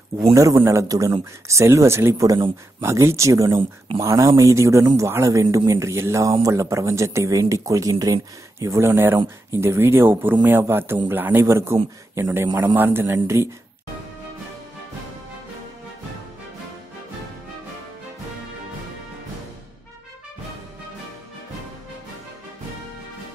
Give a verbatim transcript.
உணர்வு நலத்துடனும் செல்வ செழிப்புடனும் மகிழ்ச்சியுடனும் மன அமைதியுடனும் வாழ வேண்டும் என்று எல்லாம் வல்ல பிரபஞ்சத்தை வேண்டிக் கொள்கின்றேன். இவ்வளவு நேரம் இந்த வீடியோவை பொறுமையா பார்த்த உங்கள் அனைவருக்கும் என்னுடைய மனமார்ந்த நன்றி.